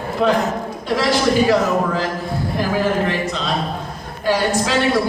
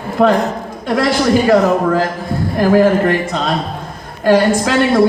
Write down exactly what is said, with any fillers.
But eventually he got over it, and we had a great time. And spending the